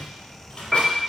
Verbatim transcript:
(no speech)